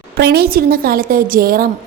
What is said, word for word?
പ്രണയിച്ചിരുന്ന കാലത്ത് ജയറാം